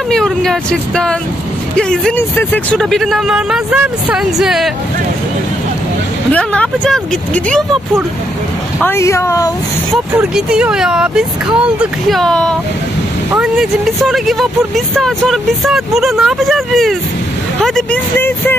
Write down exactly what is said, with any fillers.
Bilmiyorum gerçekten. Ya izin istesek şurada birinden vermezler mi sence? Ya ne yapacağız? Git, gidiyor vapur. Ay ya uf, vapur gidiyor ya. Biz kaldık ya. Anneciğim bir sonraki vapur bir saat sonra, bir saat burada, ne yapacağız biz? Hadi biz neyse.